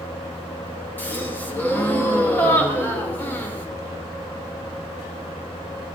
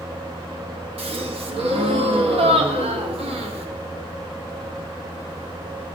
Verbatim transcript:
(no speech)